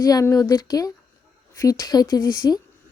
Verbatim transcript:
যে আমি ওদেরকে ফিট খাইতে দিছি।